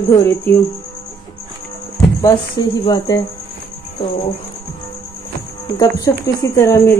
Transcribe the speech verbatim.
धो लेती हूँ, बस यही बात है। तो गपशप किसी तरह मेरी